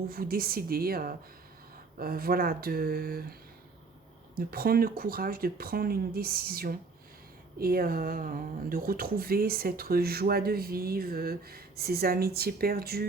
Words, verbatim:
vous décidez euh, euh, voilà, de, de prendre le courage, de prendre une décision et euh, de retrouver cette joie de vivre, ces amitiés perdues,